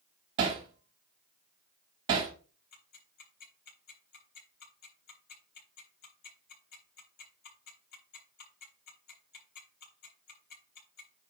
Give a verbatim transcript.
(no speech)